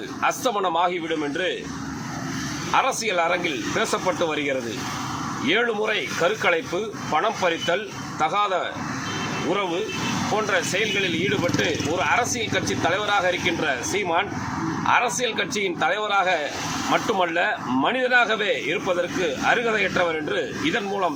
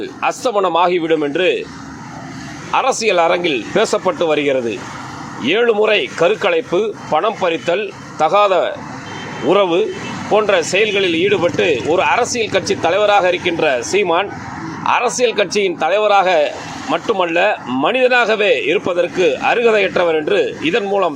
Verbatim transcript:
அஸ்தமனமாகிவிடும் என்று அரசியல் அரங்கில் பேசப்பட்டு வருகிறது. ஏழு முறை கருக்கலைப்பு, பணம் பறித்தல், தகாத உறவு போன்ற செயல்களில் ஈடுபட்டு ஒரு அரசியல் கட்சி தலைவராக இருக்கின்ற சீமான் அரசியல் கட்சியின் தலைவராக மட்டுமல்ல மனிதனாகவே இருப்பதற்கு அருகதையற்றவர் என்று இதன் மூலம்